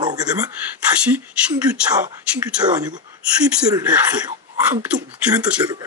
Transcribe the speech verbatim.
오게 되면 다시 신규차, 신규차가 아니고 수입세를 내야 돼요. 또 웃기는 또 제도가